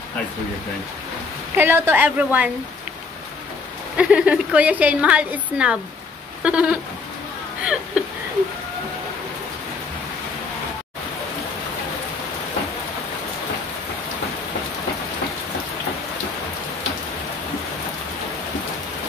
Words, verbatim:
Hi, Kuya Shane. Hello to everyone. Kuya Shane, mahal is snub.